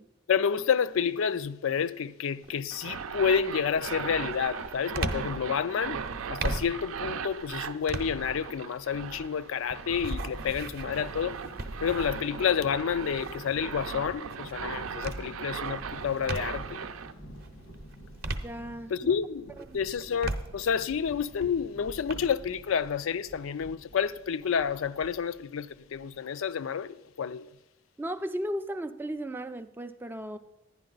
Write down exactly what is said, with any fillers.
Pero me gustan las películas de superhéroes que, que, que sí pueden llegar a ser realidad, ¿sabes? Como por ejemplo Batman, hasta cierto punto pues es un buen millonario que nomás sabe un chingo de karate y le pega en su madre a todo. Por ejemplo, las películas de Batman de que sale el Guasón, o sea, no, esa película es una puta obra de arte. Ya. Pues sí, esas son, o sea, sí me gustan, me gustan mucho las películas, las series también me gustan. ¿Cuál es tu película, o sea, cuáles son las películas que a ti te gustan? ¿Esas de Marvel o cuáles más? No, pues sí me gustan las pelis de Marvel, pues, pero